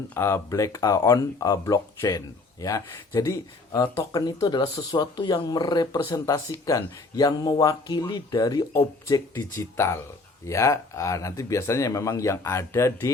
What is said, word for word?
uh, black uh, on uh, blockchain. Ya, jadi uh, token itu adalah sesuatu yang merepresentasikan, yang mewakili dari objek digital. Ya, uh, nanti biasanya memang yang ada di